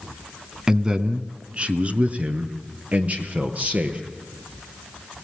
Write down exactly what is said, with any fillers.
And then she was with him, and she felt safe.